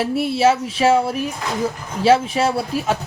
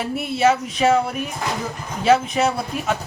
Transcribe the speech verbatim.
त्यांनी या विषयावरील या विषयावरती